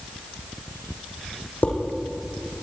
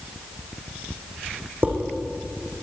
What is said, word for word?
(no speech)